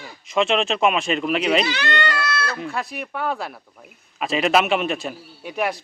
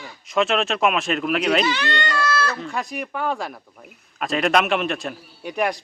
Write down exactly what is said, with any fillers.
সচরাচর কম আসে এরকম নাকি ভাই? এরকম খাসি পাওয়া যায় না তো ভাই। আচ্ছা, এটার দাম কেমন যাচ্ছেন? এটা